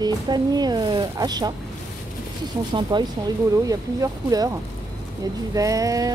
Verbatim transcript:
Les paniers euh, achats, ils sont sympas, ils sont rigolos, il y a plusieurs couleurs. Il y a du vert.